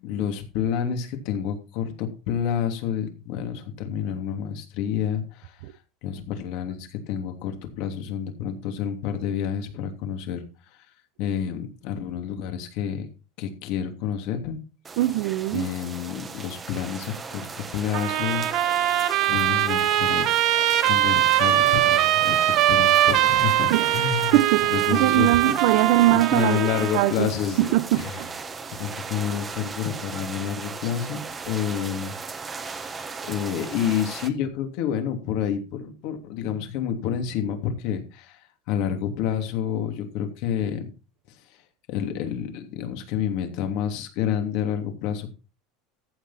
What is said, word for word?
Los planes que tengo a corto plazo, de- bueno, son terminar una maestría. Los planes que tengo a corto plazo son de pronto hacer un par de viajes para conocer eh, algunos lugares que, que quiero conocer. Ujú. Em, los planes a corto plazo, bueno, me gustaría cambiar el carro, pero hay que esperar un poco. Los, Ese los, los viaje podría ser más a planes largo largo. plazo, pronto tengo una tercera para a largo plazo. eh, eh, y sí, yo creo que bueno, por ahí, por, por- digamos que muy por encima, porque a largo plazo yo creo que el, el- digamos que mi meta más grande a largo plazo